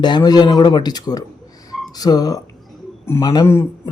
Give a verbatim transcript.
Damage అయినా కూడా పట్టించుకోరు. సో మనం